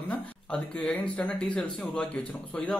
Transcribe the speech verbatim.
அதுக்கு அகைன்ஸ்டான டி செல்ஸையும் உருவாக்கி வச்சிரும். ஸோ இதான்